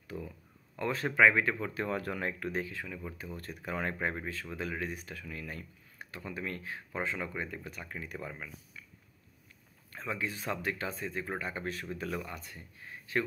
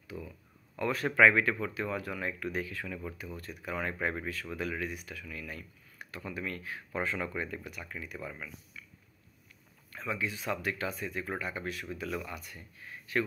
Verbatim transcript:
তো অবশ্যই প্রাইভেটে ভর্তি হওয়ার জন্য একটু দেখে শুনে ভর্তি হওয়া উচিত, কারণ অনেক প্রাইভেট বিশ্ববিদ্যালয়ের রেজিস্ট্রেশনই নাই, তখন তুমি পড়াশোনা করে দেখবে চাকরি নিতে পারবে না। এবং কিছু সাবজেক্ট আছে যেগুলো ঢাকা বিশ্ববিদ্যালয়েও আছে, সেগুলো